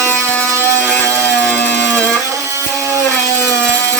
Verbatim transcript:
(no speech)